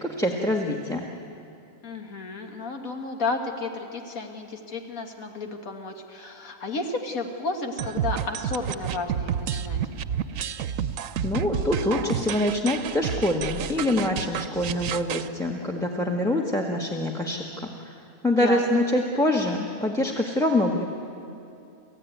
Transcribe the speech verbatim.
как часть развития. Мгм. Ну, думаю, да, такие традиции, они действительно смогли бы помочь. А есть вообще возраст, когда особенно важно их начинать? Ну, тут лучше всего начинать в дошкольном или младшем школьном возрасте, когда формируется отношение к ошибкам. Но даже если Ясно. начать позже, поддержка все равно будет.